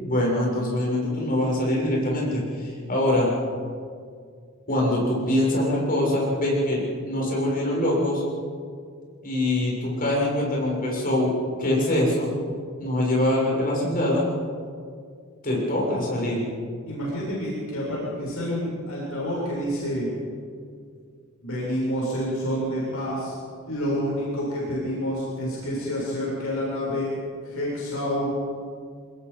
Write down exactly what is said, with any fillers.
Bueno, entonces obviamente tú no vas a salir directamente. Ahora, cuando tú piensas las cosas, ves que no se volvieron locos y tú caes en cuenta como que, so, ¿qué es eso? Nos va a llevar a meter la cingada, te toca salir. Imagínate que, que, apar- que sale un altavoz que dice, venimos en son de paz, lo único que pedimos es que se acerque a la nave Hexau